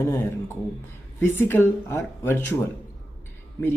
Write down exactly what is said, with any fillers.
అయినారనుకో physical are virtual మీరు